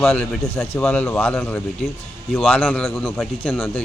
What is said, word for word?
వాళ్ళు పెట్టి సచివాలయాలు వాలంటీర్లు పెట్టి ఈ వాలంటీర్లకు నువ్వు పట్టించిందంతా